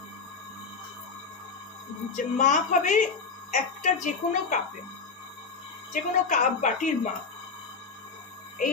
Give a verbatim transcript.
মাপ হবে একটা যে কোনো কাপে, যে কোনো কাপ বাটির মাপ।